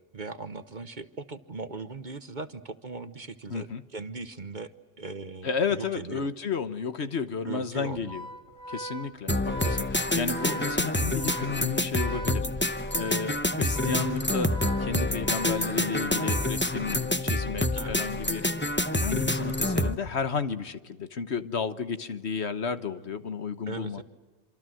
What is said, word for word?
veya anlatılan şey o topluma uygun değilse zaten toplum onu bir Hı şekilde hı. kendi içinde, eee, E, evet, yok evet, ediyor. öğütüyor onu, yok ediyor, Öğütüyor görmezden onu. geliyor. Kesinlikle, haklısın. Yani bu mesela şey olabilir, eee, Hristiyanlıkta kendi peygamberleriyle ilgili resim çizmek, herhangi bir herhangi bir sanat eserinde herhangi bir şekilde. Çünkü dalga geçildiği yerler de oluyor, bunu uygun Evet. bulma